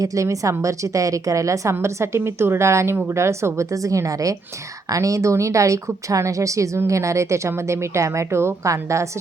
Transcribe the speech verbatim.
घेतले मी सांबरची तयारी करायला। सांबरसाठी मी तूर डाळ आणि मूग डाळ सोबतच घेणार आहे आणि दोन्ही डाळी खूप छान अशा शिजवून घेणार आहे। त्याच्यामध्ये मी टोमॅटो, कांदा असं